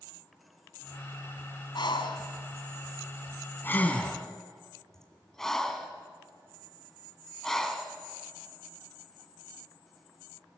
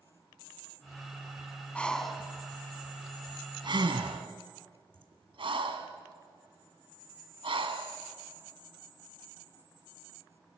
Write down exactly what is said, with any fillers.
(no speech)